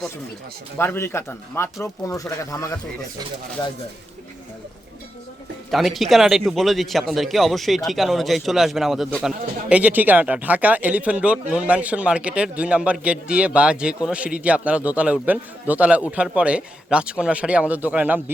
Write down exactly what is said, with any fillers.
পছন্দ বারবেরি কাতান মাত্র পনেরোশো টাকা ধামাকা চলতেছে। আমি ঠিকানাটা একটু বলে দিচ্ছি আপনাদেরকে, অবশ্যই ঠিকানা অনুযায়ী চলে আসবেন আমাদের দোকান। এই যে ঠিকানাটা ঢাকা এলিফ্যান্ট রোড নুন ম্যানশন মার্কেটের দুই নাম্বার গেট দিয়ে বা যে কোনো সিঁড়ি দিয়ে আপনারা দোতলায় উঠবেন। দোতলায় উঠার পরে রাজকন্যা শাড়ি আমাদের দোকানের নাম।